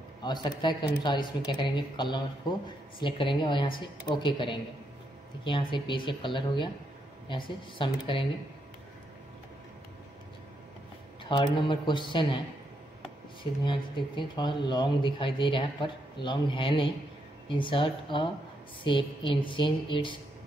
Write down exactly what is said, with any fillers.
आवश्यकता के अनुसार इसमें क्या करेंगे, कलर को सिलेक्ट करेंगे और यहाँ से ओके करेंगे। देखिए यहाँ से पेज का कलर हो गया, यहाँ से सबमिट करेंगे। थर्ड नंबर क्वेश्चन है, इसे ध्यान से देखते हैं, थोड़ा लॉन्ग दिखाई दे रहा है पर लॉन्ग है नहीं। Insert a shape and change it's